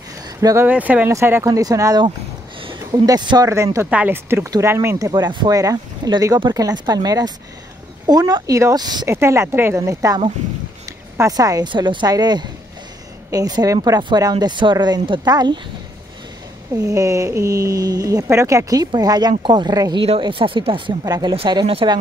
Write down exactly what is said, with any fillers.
Luego se ven los aire acondicionados, un desorden total estructuralmente por afuera. Lo digo porque en las palmeras uno y dos, esta es la tres donde estamos, pasa eso, los aires eh, se ven por afuera un desorden total. Eh, y, y espero que aquí pues hayan corregido esa situación para que los aires no se vean